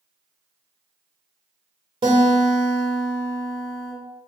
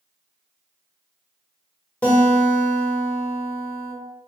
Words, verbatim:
(no speech)